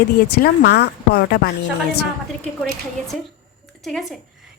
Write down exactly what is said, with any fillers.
দিয়েছিলাম, মা পরোটা বানিয়ে নিয়েছে, আমাদেরকে করে খাইয়েছে। ঠিক আছে,